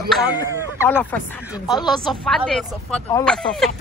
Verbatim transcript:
All of us. All of us. All of us. All of us.